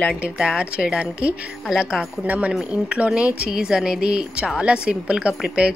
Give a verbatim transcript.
ఇలాంటివి తయారు చేయడానికి. అలా కాకుండా మనం ఇంట్లోనే చీజ్ అనేది చాలా సింపుల్గా ప్రిపేర్